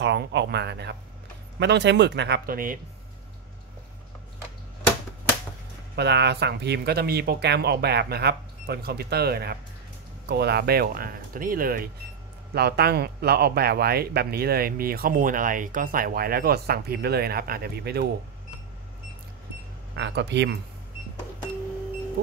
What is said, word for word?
ท้องออกมานะครับไม่ต้องใช้หมึกนะครับตัวนี้เวลาสั่งพิมพ์ก็จะมีโปรแกรมออกแบบนะครับบนคอมพิวเตอร์นะครับ Go Label อ่าตัวนี้เลยเราตั้งเราออกแบบไว้แบบนี้เลยมีข้อมูลอะไรก็ใส่ไว้แล้วก็กดสั่งพิมพ์ได้เลยนะครับอ่าเดี๋ยวพิมพ์ให้ดูอ่ากดพิมพ์